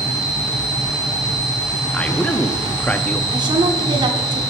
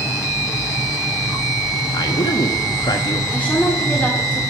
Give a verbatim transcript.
Ah, udah lu radio. Sono che della